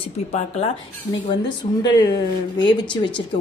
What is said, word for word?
Recipe பார்க்கலாம். இன்றைக்கி வந்து சுண்டல் வேவிச்சு வச்சுருக்க